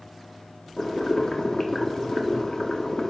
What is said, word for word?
(no speech)